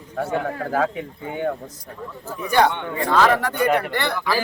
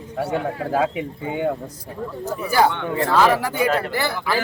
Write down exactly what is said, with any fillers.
అక్కడ దాకా వెళ్తే అవస్థ. సార్ అన్నది ఏంటంటే